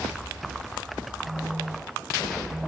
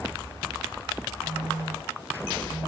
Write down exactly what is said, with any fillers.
(no speech)